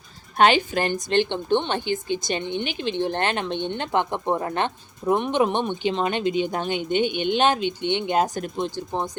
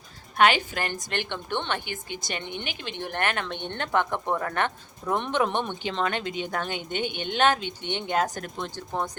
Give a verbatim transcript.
Hi friends, welcome to Mahee's kitchen. இன்றைக்கி வீடியோவில் நம்ம என்ன பார்க்க போகிறோன்னா ரொம்ப ரொம்ப முக்கியமான வீடியோ தாங்க இது. எல்லார் வீட்லேயும் கேஸ் அடுப்பு வச்சுருப்போம்.